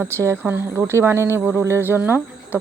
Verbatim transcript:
হচ্ছে এখন রুটি বানিয়ে নিব রোলের জন্য। তো